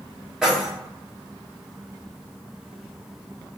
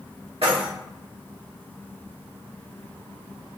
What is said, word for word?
(no speech)